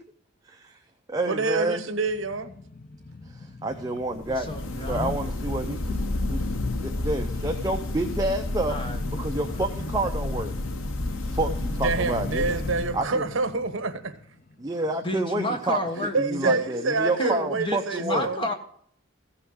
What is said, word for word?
Hey, what the hell Houston did, y'all? I just want to got, so I want to see what he says. Shut your bitch ass up right. because your fucking car don't work. Fuck you talking Damn, about this. That your car don't work. Yeah, I couldn't wait to talk to you like that. Your car don't fucking work.